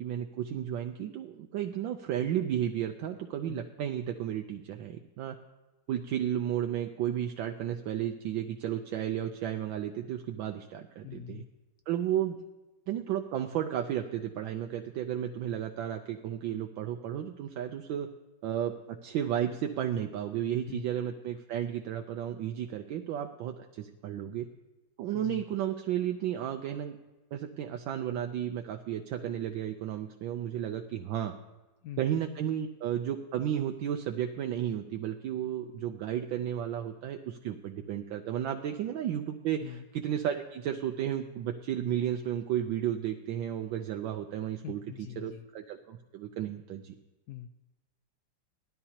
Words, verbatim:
मैंने coaching join की तो उनका इतना फ्रेंडली बिहेवियर था तो कभी लगता ही नहीं था कोई मेरी टीचर है। इतना फुल चिल मोड में कोई भी स्टार्ट करने से पहले चीज़ें कि चलो चाय ले आओ, चाय मँगा लेते थे उसके बाद स्टार्ट करते थे। हुँ। मतलब वो पता नहीं थोड़ा कम्फर्ट काफ़ी रखते थे पढ़ाई में, कहते थे अगर मैं तुम्हें लगातार आके कहूँ कि ये लो पढ़ो, पढ़ो तो तुम शायद उस अ, अच्छे वाइब से पढ़ नहीं पाओगे। यही चीज़ें अगर मैं तुम्हें एक फ्रेंड की तरह पढ़ाऊँ ईज़ी करके तो आप बहुत अच्छे से पढ़ लोगे। तो उन्होंने जी। इकोनॉमिक्स मेरे लिए इतनी अ, कहना कह सकते हैं आसान बना दी, मैं काफ़ी अच्छा करने लग गया इकोनॉमिक्स में और मुझे लगा कि हाँ, हुँ, कहीं न कहीं अ, जो कमी होती है वो सब्जेक्ट में नहीं होती बल्कि वो जो गाइड करने वाला होता है उसके ऊपर डिपेंड करता है। वरना आप देखेंगे ना यूट्यूब पे हुँ, कितने सारे टीचर्स होते हैं, उनको बच्चे मिलियंस में उनको वीडियोज़ देखते हैं और उनका जलवा होता है, वहीं हुँ, स्कूल के जी, टीचर जी। का जलवा उस लेवल का नहीं होता। जी। हुँ।